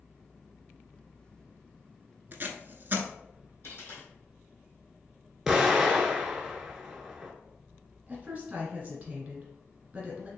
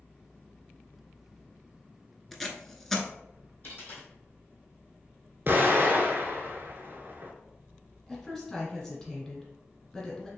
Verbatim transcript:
At first I hesitated, but at